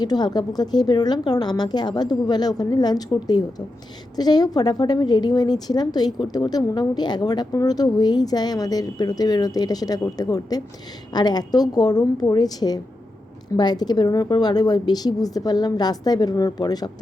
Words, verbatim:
একটু হালকা ফুলকা খেয়ে বেরোলাম, কারণ আমাকে আবার দুপুরবেলা ওখানে লাঞ্চ করতেই হতো। তো যাই হোক ফটাফট আমি রেডি হয়ে নিচ্ছিলাম। তো এই করতে করতে মোটামুটি এগারোটা পনেরো তো হয়েই যায় আমাদের বেরোতে বেরোতে এটা সেটা করতে করতে। আর এত গরম পড়েছে বাড়ি থেকে বেরোনোর পর আরও বেশি বুঝতে পারলাম রাস্তায় বেরোনোর পরে সব